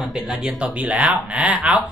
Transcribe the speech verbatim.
มันเป็นรายเดือนต่อปีแล้วนะเอา